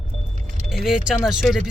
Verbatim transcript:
Evet canlar, şöyle bir